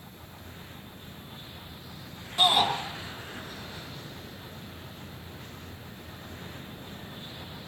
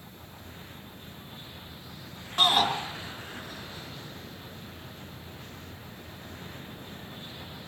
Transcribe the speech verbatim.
(no speech)